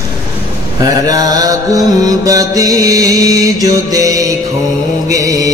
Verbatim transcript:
हरा गुंबदे जो देखोगे